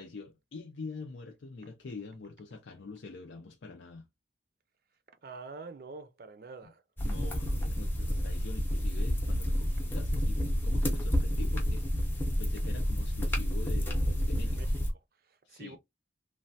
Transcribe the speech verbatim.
tradición. Y Día de Muertos, mira que Día de Muertos acá no lo celebramos para nada. Ah, no, para nada. No, no, no, es una tradición, inclusive cuando me comentaste, sí, como que me sorprendí porque pensé que era como exclusivo de, de México. México. Sí. Sí.